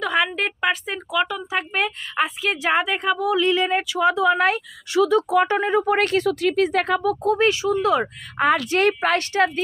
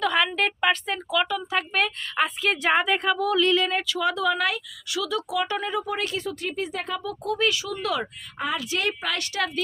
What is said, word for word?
Hundred percent cotton থাকবে। আজকে যা দেখাবো লিলেনের ছোঁয়া দোয়া নাই, শুধু কটনের উপরে কিছু থ্রি পিস দেখাবো, খুবই সুন্দর। আর যেই প্রাইসটা